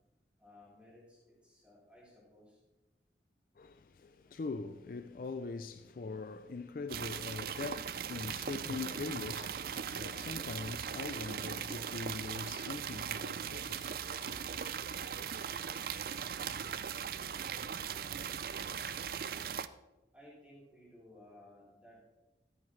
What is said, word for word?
uh, merits its, uh, I suppose. True, it always for incredible uh, depth in certain areas, but sometimes I wonder if we lose something. I think we do uh, that